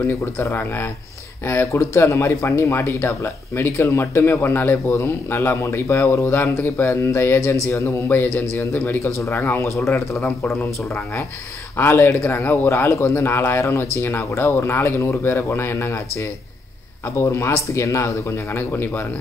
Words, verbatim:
பண்ணி கொடுத்துட்றாங்க. கொடுத்து அந்த மாதிரி பண்ணி மாட்டிக்கிட்டாப்புல. மெடிக்கல் மட்டுமே பண்ணாலே போதும் நல்ல அமௌண்ட். இப்போ ஒரு உதாரணத்துக்கு இப்போ இந்த ஏஜென்சி வந்து மும்பை ஏஜென்சி வந்து மெடிக்கல் சொல்கிறாங்க, அவங்க சொல்கிற இடத்துல தான் போடணும்னு சொல்கிறாங்க. ஆள் எடுக்கிறாங்க. ஒரு ஆளுக்கு வந்து நாலாயிரம்னு வச்சிங்கன்னா கூட ஒரு நாளைக்கு நூறு பேரை போனால் என்னங்க ஆச்சு? அப்போ ஒரு மாதத்துக்கு என்ன ஆகுது கொஞ்சம் கணக்கு பண்ணி பாருங்கள்.